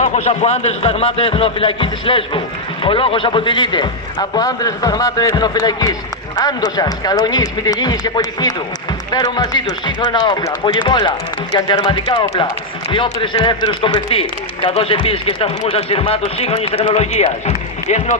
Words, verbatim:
Λόγος από άντρες συνταγμάτων εθνοφυλακής της Λέσβου. Ο λόγος αποτελείται από άντρες συνταγμάτων εθνοφυλακής Άντωσας, Καλονής, Μυτιλήνης και Πολυχνήτου. Φέρουν μαζί τους σύγχρονα όπλα, πολυβόλα και αντιαρματικά όπλα, διόπτρες ελεύθερους σκοπευτή, καθώς επίσης και σταθμούς ασυρμάτου σύγχρονης τεχνολογίας.